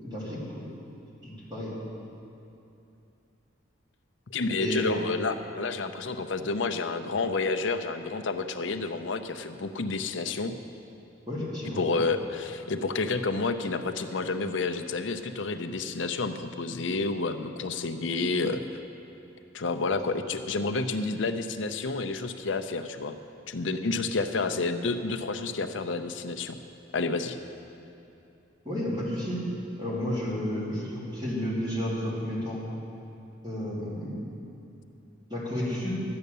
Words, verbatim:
d'Afrique, de Paris. Ok, mais tu- alors, euh, là, là j'ai l'impression qu'en face de moi, j'ai un grand voyageur, j'ai un grand aventurier devant moi qui a fait beaucoup de destinations. Oui, Et effectivement. pour, euh, et pour quelqu'un comme moi qui n'a pratiquement jamais voyagé de sa vie, est-ce que tu aurais des destinations à me proposer ou à me conseiller? euh, Tu vois, voilà quoi. Et tu- j'aimerais bien que tu me dises la destination et les choses qu'il y a à faire, tu vois. Tu me donnes une chose qu'il y a à faire, c'est deux, deux, trois choses qu'il y a à faire dans la destination. Allez, vas-y. Oui, il n'y a pas de souci. Alors moi, je, je te conseille de- déjà, dans un premier temps, euh, la Corée du Sud.